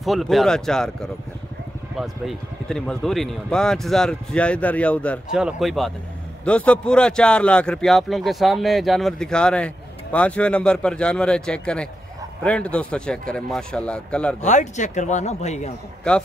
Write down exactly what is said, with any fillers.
Full पूरा चार करो फिर बस भाई, इतनी मजदूरी नहीं होती। पाँच हजार या इधर या उधर, चलो कोई बात नहीं दोस्तों। पूरा चार लाख रुपया आप लोगों के सामने जानवर दिखा रहे हैं। पांचवें नंबर पर जानवर है, चेक करें प्रिंट दोस्तों, चेक करें माशाल्लाह, कलर हाइट चेक करवाना भाई यहाँ को काफी